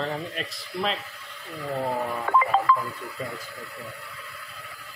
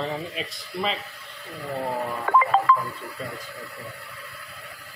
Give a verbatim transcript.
Dengan X Max, wah gampang juga X Max-nya.